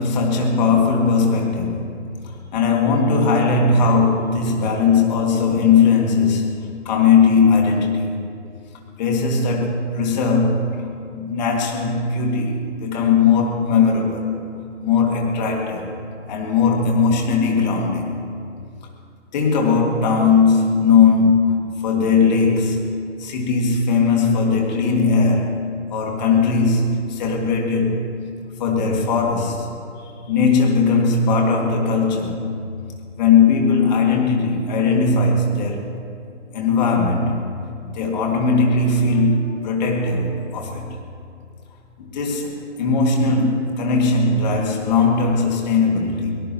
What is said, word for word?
such a powerful perspective, and I want to highlight how this balance also influences community identity. Places that preserve natural beauty become more memorable, more attractive, and more emotionally grounding. Think about towns known for their lakes, cities famous for their clean air, or countries celebrated for their forests. Nature becomes part of the culture. When people identity, identifies their environment, they automatically feel protective of it. This emotional connection drives long term sustainability.